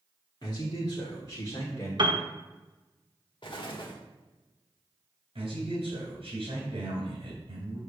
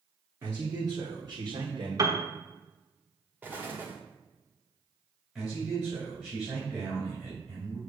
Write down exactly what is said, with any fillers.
As he did so, she sank down. As he did so, she sank down in it and